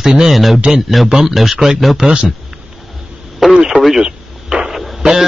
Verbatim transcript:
Nothing there, no dent, no bump, no scrape, no person. Well, he was probably just... Yeah,